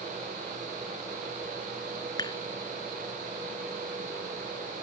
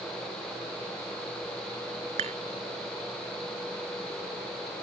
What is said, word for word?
(no speech)